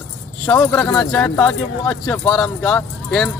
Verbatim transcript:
शौक रखना चाहिए ताकि वो अच्छे फार्म का